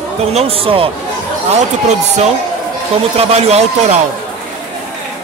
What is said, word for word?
Então, não só a autoprodução, como o trabalho autoral.